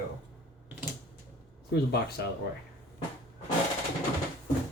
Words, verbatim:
Go. Screw the box out of the way.